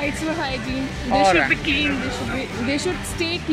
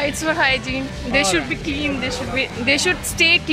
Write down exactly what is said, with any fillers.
It's for hygiene. They should be clean. They should be. They should stay clean.